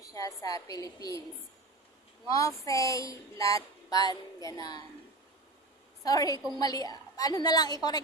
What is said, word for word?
siya sa Philippines. Ngofei Latban, ganan. Sorry kung mali. Ano na lang i-correct